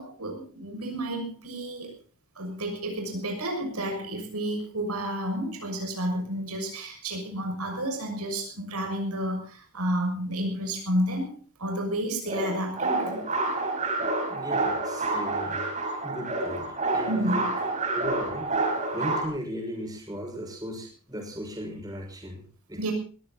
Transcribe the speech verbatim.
we might be uh, like if it's better that if we go by our own choices rather than just checking on others and just grabbing the um, the interest from them or the ways they are adapting. Yes, uh, good point. And uh, overall, one thing I really missed was the, soc- the social interaction with Yeah.